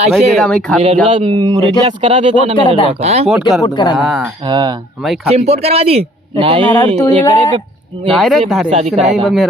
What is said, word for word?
भाई जरा मैं खा रिचार्ज करा देता ना मेरा पोर्ट कर पोर्ट करा हां मैं इंपोर्ट करवा दी नहीं ये करे पे डायरेक्ट शादी करा